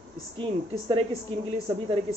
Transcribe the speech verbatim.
skin, किस तरह की स्किन के लिए, सभी तरह की